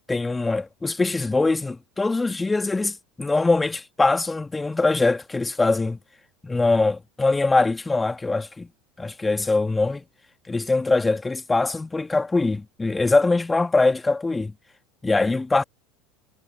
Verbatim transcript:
Tem uma. Os peixes-bois, todos os dias eles normalmente passam, tem um trajeto que eles fazem numa uma linha marítima lá, que eu acho que acho que esse é o nome. Eles têm um trajeto que eles passam por Icapuí, exatamente por uma praia de Icapuí. E aí o